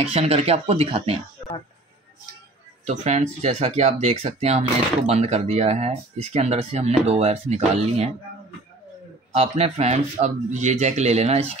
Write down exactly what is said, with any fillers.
Connection करके आपको दिखाते हैं। तो फ्रेंड्स जैसा कि आप देख सकते हैं हमने इसको बंद कर दिया है। इसके अंदर से हमने दो वायर्स निकाल ली हैं। आपने फ्रेंड्स अब ये जैक ले लेना, इस